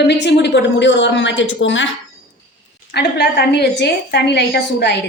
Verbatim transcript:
Mixie மூடி போட்டு மூடி ஒரு ஓரமாக மாற்றி வச்சுக்கோங்க. அடுப்பில் தண்ணி வச்சு தண்ணி லைட்டாக சூடாகிடுது.